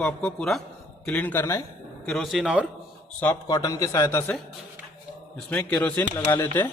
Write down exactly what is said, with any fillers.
आपको पूरा क्लीन करना है केरोसिन और सॉफ्ट कॉटन की सहायता से। इसमें केरोसिन लगा लेते हैं।